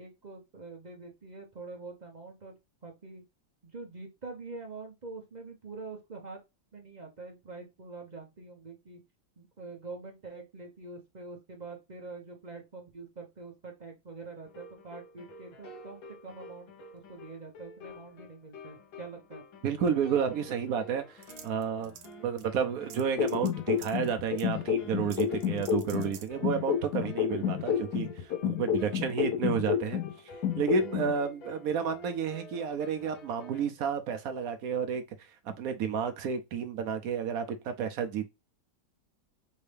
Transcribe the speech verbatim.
एक को दे देती है थोड़े बहुत अमाउंट, और बाकी जो जीतता भी है अमाउंट तो उसमें भी पूरा उसके हाथ में नहीं आता है। प्राइस पूल आप जानते ही होंगे कि गवर्नमेंट टैक्स लेती है उस पर, उसके बाद फिर जो प्लेटफॉर्म यूज करते हैं उसका टैक्स वगैरह रहता है, तो काट पीट के तो कम से कम अमाउंट उसको दिया जाता है, उतना अमाउंट भी नहीं मिलता है। क्या लगता है? बिल्कुल बिल्कुल आपकी सही बात है। आ, मतलब जो एक अमाउंट दिखाया जाता है कि आप तीन करोड़ जीतेंगे या दो करोड़ जीतेंगे, वो अमाउंट तो कभी नहीं मिल पाता क्योंकि उसमें डिडक्शन ही इतने हो जाते हैं। लेकिन आ, मेरा मानना ये है कि अगर एक आप मामूली सा पैसा लगा के और एक अपने दिमाग से एक टीम बना के अगर आप इतना पैसा जीत